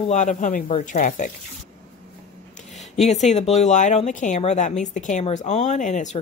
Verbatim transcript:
A lot of hummingbird traffic. You can see the blue light on the camera. That means the camera's on and it's recording.